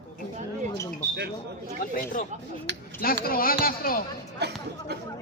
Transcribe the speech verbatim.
Last row, ha? Last row.